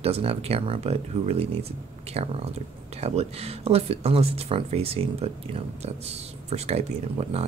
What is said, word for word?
doesn't have a camera, but who really needs a camera on their tablet, unless it, unless it's front facing, but you know, that's for Skyping and whatnot.